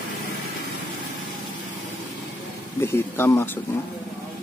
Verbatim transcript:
Hitam maksudnya.